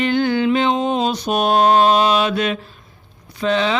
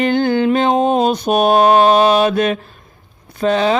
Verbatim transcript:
المرصاد